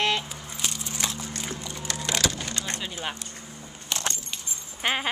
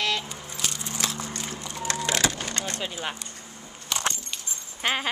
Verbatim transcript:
Não sou de lá.